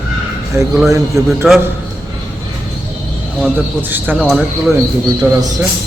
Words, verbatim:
এগুলো ইনকিউবেটর। আমাদের প্রতিষ্ঠানে অনেকগুলো ইনকিউবেটর আছে।